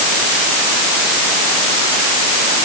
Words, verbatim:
(no speech)